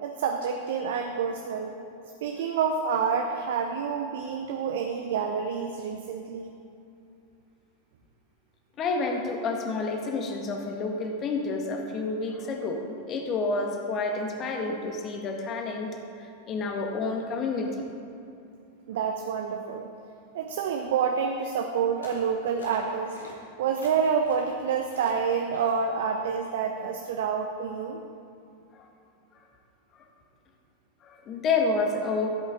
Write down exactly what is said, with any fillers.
It's subjective and personal. Speaking of art, have you been to any galleries recently? I went to a small exhibition of local painters a few weeks ago. It was quite inspiring to see the talent in our own community. That's wonderful. It's so important to support a local artist. Was there a particular style or artist that uh, stood out to you? There was a